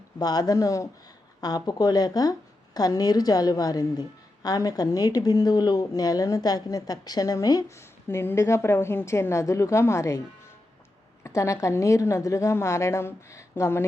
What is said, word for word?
బాధను ఆపుకోలేక కన్నీరు జాలువారింది. ఆమె కన్నీటి బిందువులు నేలను తాకిన తక్షణమే నిండుగా ప్రవహించే నదులుగా మారాయి. తన కన్నీరు నదులుగా మారడం గమని